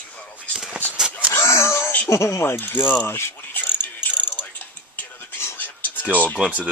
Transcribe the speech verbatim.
about all these things. Oh my gosh. What are you trying to do? You're trying to like get other people hip to this? Let's get a little glimpse of this.